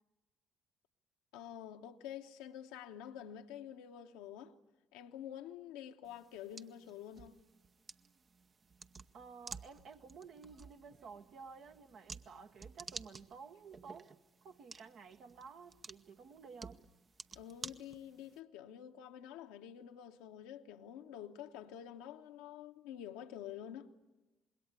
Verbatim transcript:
Ờ, ok, Sentosa là nó gần với cái Universal á. Em có muốn đi qua kiểu Universal luôn không? Ờ, em em cũng muốn đi Universal chơi á, nhưng mà em sợ kiểu chắc tụi mình tốn tốn có khi cả ngày trong đó. Chị chị có muốn đi không? Ừ, đi đi chứ kiểu như qua bên đó là phải đi Universal chứ kiểu đồ các trò chơi trong đó nó nhiều quá trời luôn á.